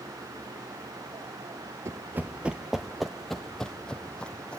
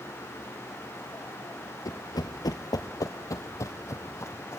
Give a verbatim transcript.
(no speech)